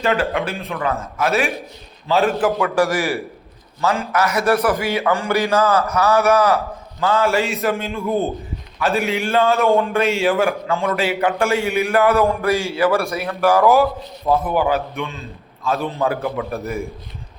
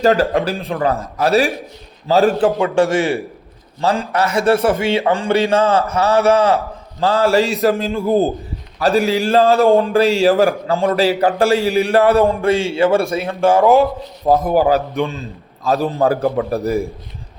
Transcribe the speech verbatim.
அப்படின்னு சொல்றாங்க, அது மறுக்கப்பட்டது. மன் அஹதஸ ஃபீ அம்ரினா ஹாதா மா லைஸ மின்ஹு, அதில் இல்லாத ஒன்றை எவர், நம்மளுடைய கட்டளையில் இல்லாத ஒன்றை எவர் செய்கின்றாரோ ஃபஹுவ ரத்துன், அதுவும் மறுக்கப்பட்டது.